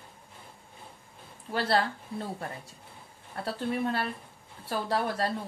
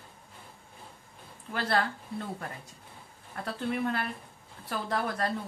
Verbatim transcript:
वजा नऊ करायचे. आता तुम्ही म्हणाल चौदा वजा नऊ